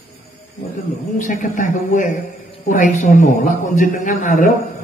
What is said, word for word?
Ngoten lho, mung seket tangga wae ora iso nolak kok jenengan arep